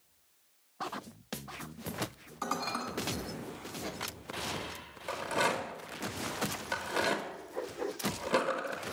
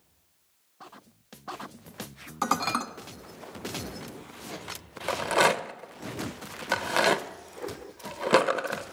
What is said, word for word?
(no speech)